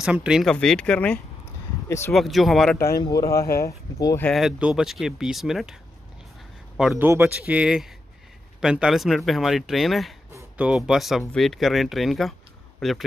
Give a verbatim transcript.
हम ट्रेन का वेट कर रहे हैं। इस वक्त जो हमारा टाइम हो रहा है वो है दो बज के बीस मिनट और दो बज के पैंतालीस मिनट पे हमारी ट्रेन है। तो बस अब वेट कर रहे हैं ट्रेन का, और जब